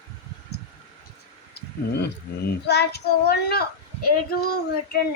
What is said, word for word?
Mm-hmm. Flash cover no, it will hurt.